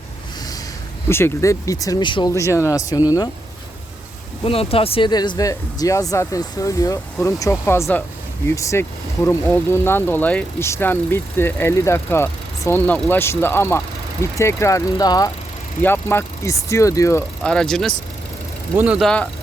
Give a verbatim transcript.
Bu şekilde bitirmiş oldu jenerasyonunu. Bunu tavsiye ederiz ve cihaz zaten söylüyor. Kurum çok fazla yüksek kurum olduğundan dolayı işlem bitti. elli dakika sonuna ulaşıldı ama bir tekrarını daha yapmak istiyor diyor aracınız. Bunu da